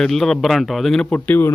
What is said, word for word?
സൈഡിൽ റബ്ബറാണ് കേട്ടോ, അതിങ്ങനെ പൊട്ടി വീണു